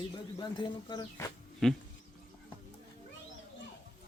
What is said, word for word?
એ બાજુ બાંધે એનું કરે હમ